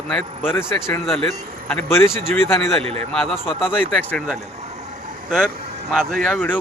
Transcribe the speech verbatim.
नाहीत, बरेचसे ॲक्सिडेंट झालेत आणि बरीचशी जीवितहानी झालेली आहे. माझा स्वतःचा इथं ॲक्सिडेंट झालेला आहे. तर माझं या व्हिडिओ